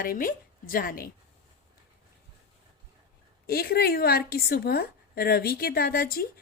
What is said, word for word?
बारे में जाने। एक रविवार की सुबह रवि के दादाजी